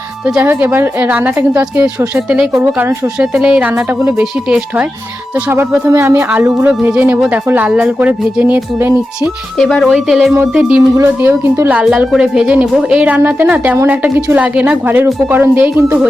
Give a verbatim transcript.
তো যাই হোক, এবার রান্নাটা কিন্তু আজকে সর্ষের তেলেই করব, কারণ সর্ষের তেলে এই রান্নাটাগুলো বেশি টেস্ট হয়। তো সবার প্রথমে আমি আলুগুলো ভেজে নেব, দেখো লাল লাল করে ভেজে নিয়ে তুলে নিচ্ছি। এবার ওই তেলের মধ্যে ডিমগুলো দিয়েও কিন্তু লাল লাল করে ভেজে নেব। এই রান্নাতে না তেমন একটা কিছু লাগে না, ঘরের উপকরণ দিয়েই কিন্তু